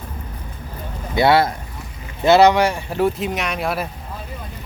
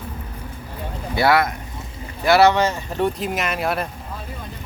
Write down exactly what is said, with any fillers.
เดี๋ยวเดี๋ยวเรามาดูทีมงานเขานะ